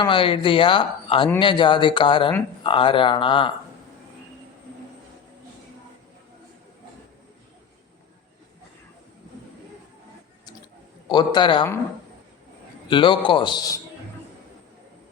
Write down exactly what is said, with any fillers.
എഴുതിയ അന്യജാതിക്കാരൻ ആരാണ്? ഉത്തരം ലൂക്കോസ്.